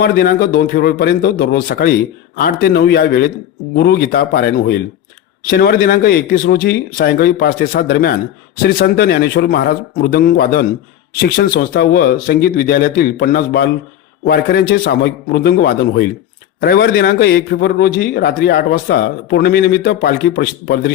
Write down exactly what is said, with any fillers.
सोमवार दिनांक दोन फेब्रुवारीपर्यंत दररोज सकाळी आठ ते नऊ या वेळेत गुरुगीता पारायण होईल। शनिवार दिनांक एकतीस रोजी सायंकाळी पाच ते सात दरम्यान श्री संत ज्ञानेश्वर महाराज मृदंग वादन शिक्षण संस्था व संगीत विद्यालयातील पन्नास बाल वारकऱ्यांचे सामूहिक मृदंग वादन होईल। रविवार दिनांक एक फेब्रुवारी रोजी रात्री आठ वाजता पौर्णिमेनिमित्त पालखी प्रदर्शन